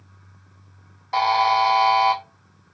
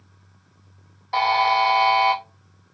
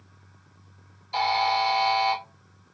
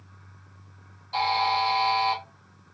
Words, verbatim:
(no speech)